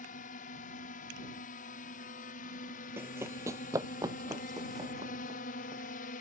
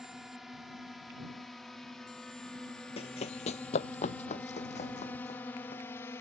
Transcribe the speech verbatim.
(no speech)